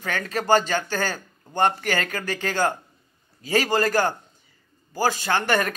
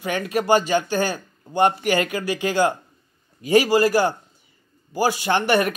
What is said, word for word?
friend के पास जाते हैं, वो आपके हेयर कट देखेगा, यही बोलेगा बहुत शानदार हेयर